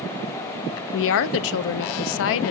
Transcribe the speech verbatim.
We are the children of Poseidon.